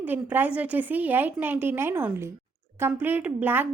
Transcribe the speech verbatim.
దీని ప్రైస్ వచ్చేసి eight ninety nine only. Complete block